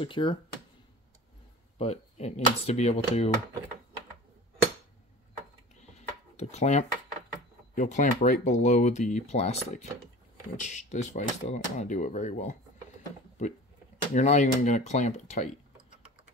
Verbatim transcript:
secure, but it needs to be able to, the clamp, you'll clamp right below the plastic, which this vise doesn't want to do it very well. But you're not even going to clamp it tight.